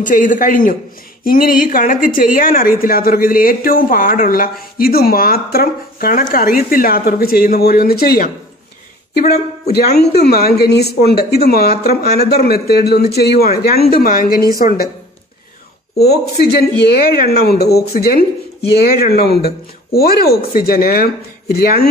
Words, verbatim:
ചെയ്ത് കഴിഞ്ഞു. ഇങ്ങനെ ഈ കണക്ക് ചെയ്യാൻ അറിയത്തില്ലാത്തവർക്ക് ഇതിൽ ഏറ്റവും പാടുള്ള ഇത് മാത്രം കണക്ക് അറിയത്തില്ലാത്തവർക്ക് ചെയ്യുന്ന പോലെ ഒന്ന് ചെയ്യാം. ഇവിടെ രണ്ട് മാംഗനീസ് ഉണ്ട്. ഇത് മാത്രം അനദർ മെത്തേഡിൽ ഒന്ന് ചെയ്യുവാണ്. രണ്ട് മാംഗനീസ് ഉണ്ട്. ഓക്സിജൻ ഏഴെണ്ണം ഉണ്ട്. ഓക്സിജൻ ഏഴെണ്ണം ഉണ്ട്. ഒരു ഓക്സിജന് രണ്ട്